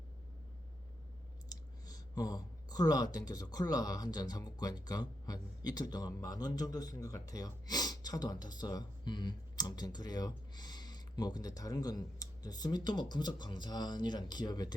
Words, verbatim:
어 콜라 땡겨서 콜라 한 잔 사 먹고 하니까 한 이틀 동안 만원 정도 쓴 것 같아요. 차도 안 탔어요. 음 아무튼 그래요. 뭐 근데 다른 건 스미토모 금속광산이란 기업에